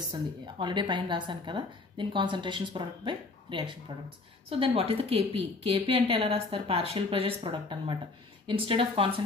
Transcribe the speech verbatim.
వస్తుంది. ఆల్రెడీ పైన రాశాను కదా, దీని concentrations product by reaction products. So then what is the KP? KP అంటే ఎలా రాస్తారు? పార్షియల్ ప్రెషర్స్ ప్రొడక్ట్ అనమాట. Instead of concentration